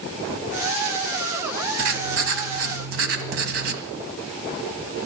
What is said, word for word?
(no speech)